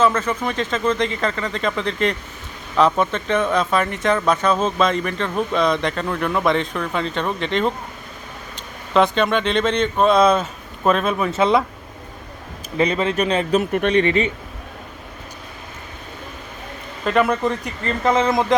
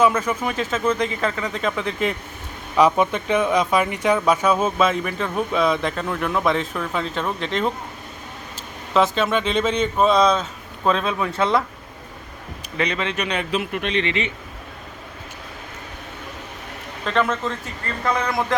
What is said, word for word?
আমরা সবসময় চেষ্টা করে থাকি কারখানা থেকে আপনাদেরকে প্রত্যেকটা ফার্নিচার বাসা হোক বা ইভেন্টের হোক দেখানোর জন্য, বা রেস্টুরেন্ট ফার্নিচার হোক, যেটাই হোক। তো আজকে আমরা ডেলিভারি করে ফেলবো ইনশাল্লাহ। ডেলিভারির জন্য একদম টোটালি রেডি। এটা আমরা করেছি ক্রিম কালারের মধ্যে।